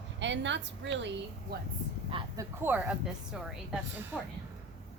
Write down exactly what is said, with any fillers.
And that's really what's at the core of this story that's important.